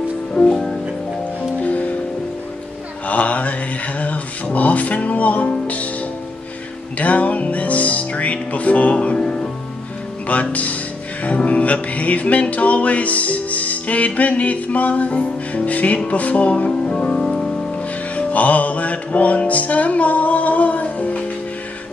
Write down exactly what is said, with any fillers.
I have often walked down this street before, but the pavement always stayed beneath my feet before. All at once am I